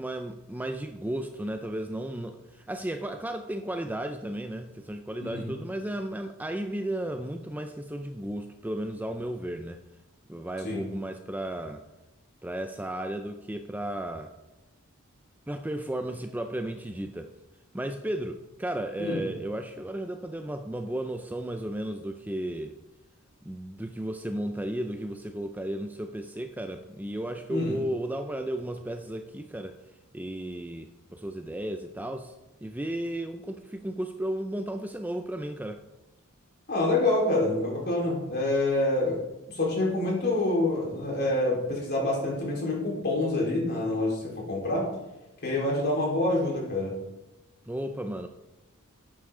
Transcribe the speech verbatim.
mais de gosto, né? Talvez não... não... Assim, é claro que tem qualidade também, né? Questão de qualidade e tudo, mas é, é, aí vira muito mais questão de gosto, pelo menos ao meu ver, né? Vai Sim. um pouco mais pra, pra essa área do que pra, pra performance propriamente dita. Mas, Pedro, cara, é, hum. eu acho que agora já deu pra ter uma, uma boa noção mais ou menos do que, do que você montaria, do que você colocaria no seu P C, cara. E eu acho que eu hum. vou, vou dar uma olhada em algumas peças aqui, cara, e com suas ideias e tal, e ver o quanto que fica um custo pra eu montar um P C novo pra mim, cara. Ah, legal, cara, bacana. É, só te recomendo é, pesquisar bastante também sobre cupons ali na loja que você for comprar, que aí vai te dar uma boa ajuda, cara. Opa, mano.